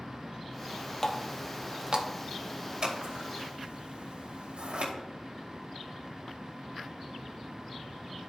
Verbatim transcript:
(no speech)